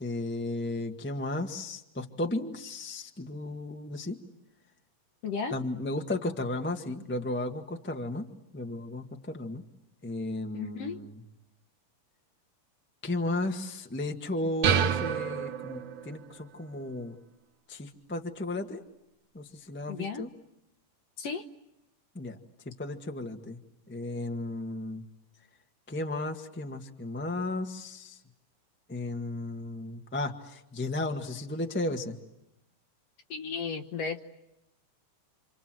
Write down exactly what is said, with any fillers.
Eh, ¿qué más? Los toppings que tú decís. ¿Ya? Tam- me gusta el Costa Rama, sí, lo he probado con Costa Rama. Lo he probado con Costa Rama. Ujú. Em, ¿Qué más? Le echo a veces, como, tiene, son como chispas de chocolate. No sé si las has ¿Ya? visto. ¿Sí? Ya, chispas de chocolate. Em, ¿qué más? ¿Qué más? ¿Qué más? Em, ah, y helado, no sé si tú le echas a veces. Sí, de